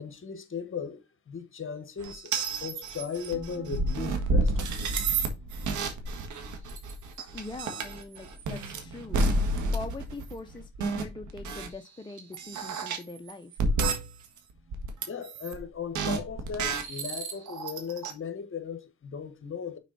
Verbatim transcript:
Financially stable, the chances of child labor reduce drastically. Yeah, I mean, like, that's true. Poverty forces people to take the desperate decisions into their life. Yeah, and on top of that, lack of awareness, many parents don't know that